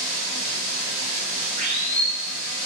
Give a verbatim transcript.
(no speech)